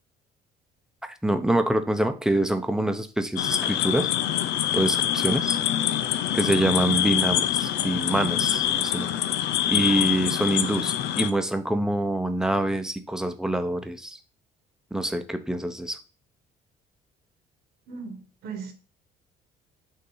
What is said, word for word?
No, no me acuerdo cómo se llama, que son como unas especies de escrituras o descripciones que se llaman binamas, bimanas, si no estoy mal, y son hindús y muestran como naves y cosas voladores. No sé, ¿qué piensas de eso? Mm, Pues